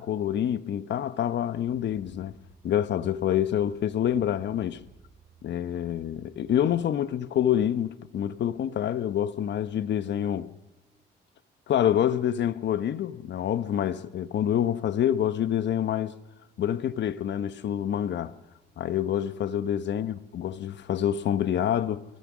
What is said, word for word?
colorir, pintar, estava em um deles, né? Engraçado você falar isso, eu fez eu lembrar, realmente. É, eu não sou muito de colorir, muito, muito pelo contrário, eu gosto mais de desenho. Claro, eu gosto de desenho colorido, né, óbvio, mas é, quando eu vou fazer, eu gosto de desenho mais branco e preto, né, no estilo do mangá. Aí eu gosto de fazer o desenho, eu gosto de fazer o sombreado,